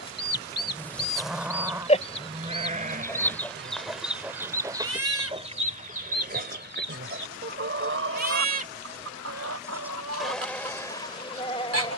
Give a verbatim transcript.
(no speech)